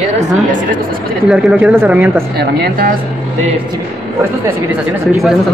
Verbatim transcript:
Y así restos, y la arqueología de las herramientas. Herramientas, de restos de civilizaciones antiguas.